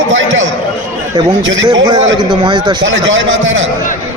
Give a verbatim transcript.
এবং সেভ হয়ে গেল কিন্তু মহেশ দাস। তাহলে জয় মা তারা।